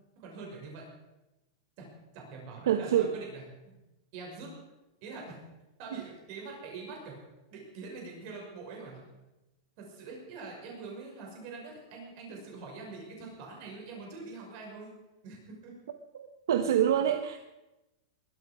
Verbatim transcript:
còn hơn cả như vậy. Chẳng, chẳng thèm bảo là sao quyết định này. Em rút, ý là tao bị cái mắt cái ý mắt kiểu định kiến là những kia là bộ ấy mà. Thật sự đấy, ý là em vừa mới là sinh viên năm nhất, anh anh thật sự hỏi em về cái thuật toán này, em còn chưa đi học với anh thôi. Thật sự luôn ấy.